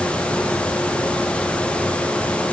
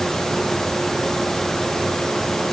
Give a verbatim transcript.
(no speech)